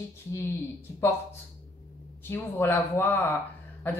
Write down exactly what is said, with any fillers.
qui, qui porte, qui ouvre la voie à, à de